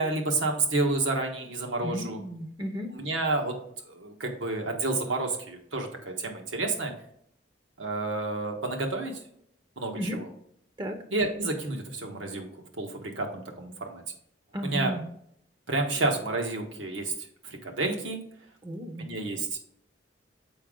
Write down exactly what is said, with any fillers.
либо сам сделаю заранее и заморожу. М, мгм. У меня вот, э, как бы отдел заморозки тоже такая тема интересная. Э, понаготовить много Мгм. чего Так. и закинуть это всё в морозилку в полуфабрикатном таком формате. У меня Ага. прям щас в морозилке есть фрикадельки, у О. меня есть